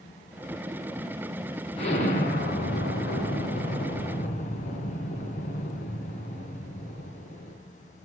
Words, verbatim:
(no speech)